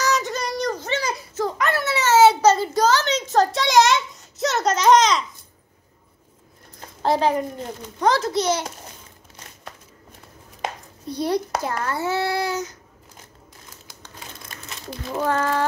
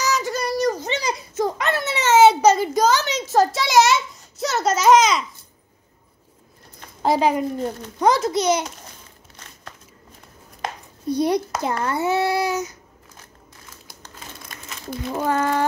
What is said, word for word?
सो आज हम एक पैकेट गेमिंग सो चले शुरू करते हैं। और पैकेट हो चुकी है। ये क्या है? वाह